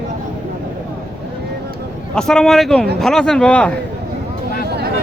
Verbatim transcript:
আসসালামু আলাইকুম, ভালো আছেন বাবা?